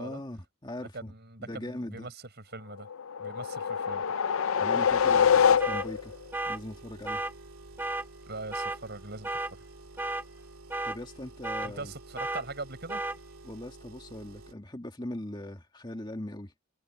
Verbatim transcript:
اه ده عارفه كان ده ده كان جامد ده. بيمثل في الفيلم ده، بيمثل في الفيلم. والله انا فاكر إن كان اسمه بيتو، لازم اتفرج عليه. لا يا اسطى اتفرج، لازم تتفرج. طب يا اسطى انت انت اصلا اتفرجت على حاجه قبل كده؟ والله يا اسطى بص اقول لك، انا بحب افلام الخيال العلمي قوي.